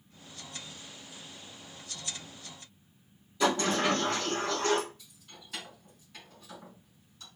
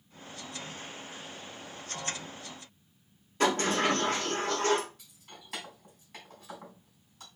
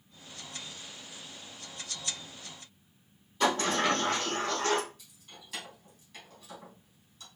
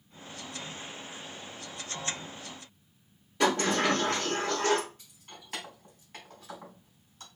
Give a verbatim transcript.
(no speech)